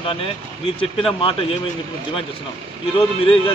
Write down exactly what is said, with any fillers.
మీరు చెప్పిన మాట ఏమైంది డిమాండ్ చేస్తున్నాం. ఈరోజు మీరే